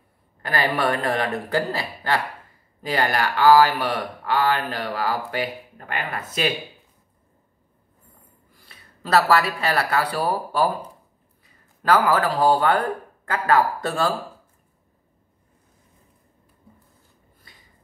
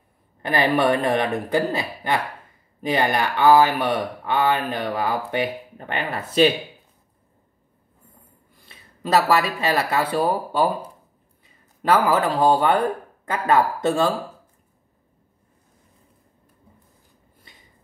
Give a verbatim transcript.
Cái này em en là đường kính này. Đây. Như là, là o em, o en và o pê. Đáp án là C. Chúng ta qua tiếp theo là câu số bốn. Nối mẫu đồng hồ với cách đọc tương ứng.